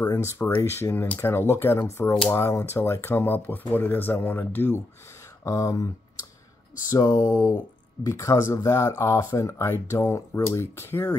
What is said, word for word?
for inspiration and kind of look at them for a while until I come up with what it is I want to do. Um, so because of that, often I don't really carry